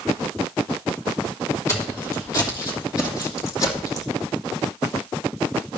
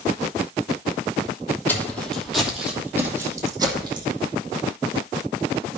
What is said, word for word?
(no speech)